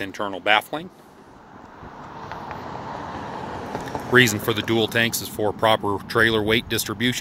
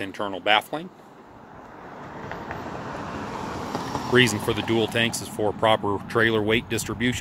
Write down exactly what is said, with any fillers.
internal baffling. Reason for the dual tanks is for proper trailer weight distribution.